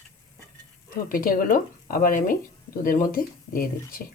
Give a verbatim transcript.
তো পিঠেগুলো আবার আমি দুধের মধ্যে দিয়ে দিচ্ছি।